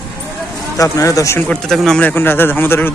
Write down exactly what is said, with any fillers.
তো আপনারা দর্শন করতে থাকুন। আমরা এখন রাধা দামোদরের